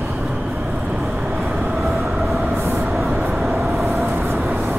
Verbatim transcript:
(no speech)